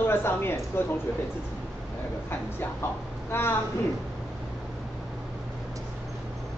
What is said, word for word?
都在上面，各位同学可以自己那个看一下。好，那。